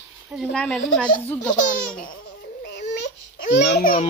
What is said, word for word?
গ্রামের যুদ্ধ করার লোকে